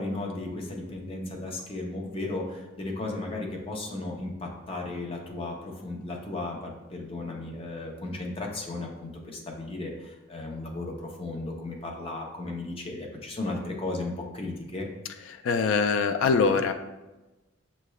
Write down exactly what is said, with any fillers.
no, di questa dipendenza da schermo, ovvero delle cose magari che possono impattare la tua profon la tua pa perdonami, ehm, concentrazione appunto per stabilire, ehm, un lavoro profondo come parla come mi dicevi. Ecco, ci sono altre cose un po' critiche? Ehm, allora